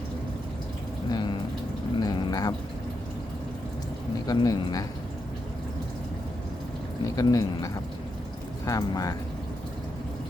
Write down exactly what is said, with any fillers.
หนึ่งหนึ่งนะครับนี่ก็หนึ่งนะนี่ก็หนึ่งนะครับข้ามมา